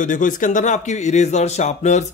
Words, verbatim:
तो देखो इसके अंदर ना आपकी इरेजर, शार्पनर्स